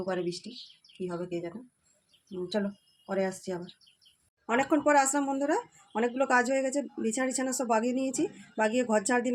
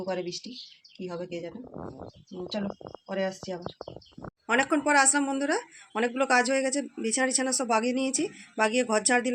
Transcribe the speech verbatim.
করে বৃষ্টি কী হবে কে জানে। চলো পরে আসছি আবার। অনেকক্ষণ পর আসলাম বন্ধুরা, অনেকগুলো কাজ হয়ে গেছে, বিছানা টিছানা সব বাগিয়ে নিয়েছি, বাগিয়ে ঘর ঝাড় দিলাম।